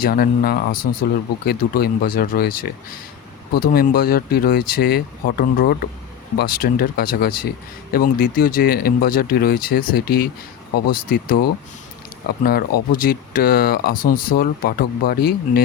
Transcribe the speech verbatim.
জানেন না আসানসোলের বুকে দুটো এম বাজার রয়েছে। প্রথম এম বাজারটি রয়েছে হটন রোড বাস স্ট্যান্ডের কাছাকাছি এবং দ্বিতীয় যে এম বাজারটি রয়েছে সেটি অবস্থিত আপনার অপোজিট আসানসোল পাঠকবাড়ি